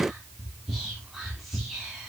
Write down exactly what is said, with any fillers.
He wants you.